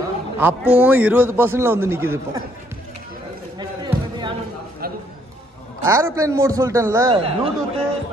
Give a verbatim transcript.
அப்பவும் இருபது பர்சன்ட்ல வந்து நிக்குது. இப்போ ஏரோப்ளேன் மோட் சொல்லிட்டேன்ல, ப்ளூடூத்